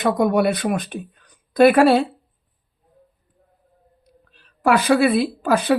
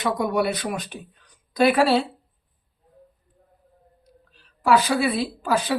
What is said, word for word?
সকল বলের সমষ্টি। তো এখানে পাঁচশো কেজি পাঁচশো